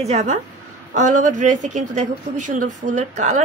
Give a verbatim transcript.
যাবা all over ড্রেসে কিন্তু দেখো খুবই সুন্দর ফুলের কালার